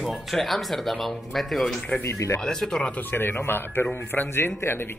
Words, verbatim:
Cioè Amsterdam ha un meteo incredibile. Adesso è tornato sereno, ma per un frangente ha nevicato.